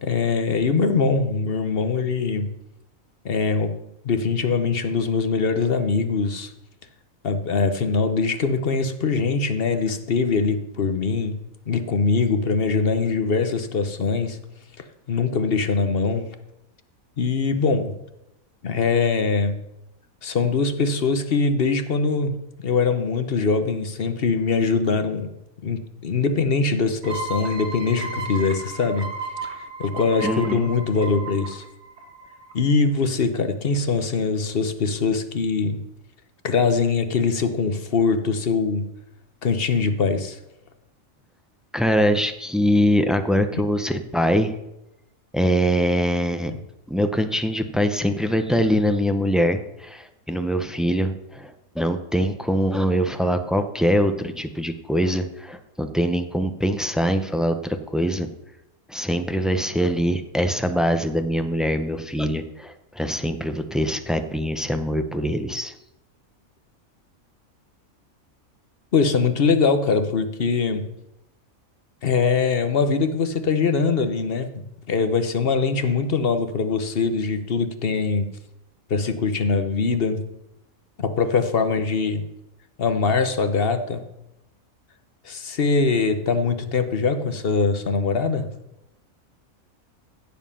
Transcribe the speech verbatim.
É, e o meu irmão, o meu irmão, ele é definitivamente um dos meus melhores amigos. A- Afinal, desde que eu me conheço por gente, né? Ele esteve ali por mim e comigo para me ajudar em diversas situações, nunca me deixou na mão. E, bom, é, são duas pessoas que desde quando eu era muito jovem sempre me ajudaram, in- independente da situação, independente do que eu fizesse, sabe? Eu co- acho que eu dou Uhum. muito valor para isso. E você, cara, quem são assim as suas pessoas que trazem aquele seu conforto, seu cantinho de paz? Cara, acho que agora que eu vou ser pai, é... meu cantinho de paz sempre vai estar ali na minha mulher e no meu filho. Não tem como eu falar qualquer outro tipo de coisa, não tem nem como pensar em falar outra coisa. Sempre vai ser ali essa base da minha mulher e meu filho. Para sempre vou ter esse carinho, esse amor por eles. Pô, isso é muito legal, cara, porque é uma vida que você está gerando ali, né? É, vai ser uma lente muito nova para você, de tudo que tem para se curtir na vida, a própria forma de amar sua gata. Você tá há muito tempo já com essa sua namorada?